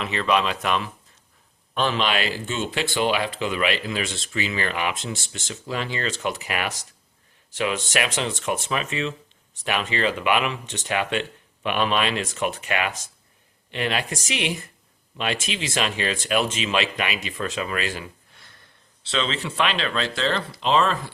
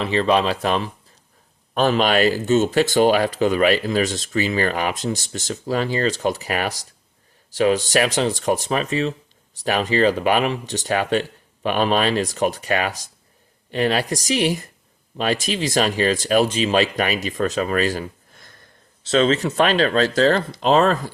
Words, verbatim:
here by my thumb. On my Google Pixel, I have to go to the right, and there's a screen mirror option specifically on here. It's called Cast. So Samsung, it's called Smart View. It's down here at the bottom. Just tap it. But on mine, it's called Cast. And I can see my T V's on here. It's L G Mike ninety for some reason. So we can find it right there. Or